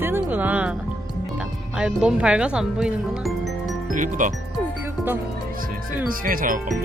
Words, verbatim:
뜨는구나. 아 너무 밝아서 안 보이는구나. 예쁘다. 예쁘다. 그치. 응. 시간이 잘 안